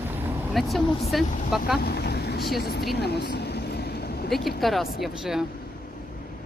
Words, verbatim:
На цьому все. Пока. Ще зустрінемось. Декілька разів я вже